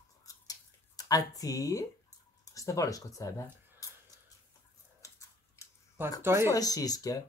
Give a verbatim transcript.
A ti? Šta voliš kod sebe? Pa to je... Svoje šiške.